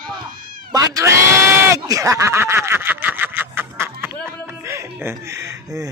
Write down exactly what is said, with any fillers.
Patrick.